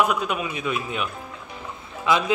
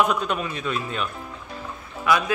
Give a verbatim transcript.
와서 뜯어먹는 이도 있네요. 안 돼.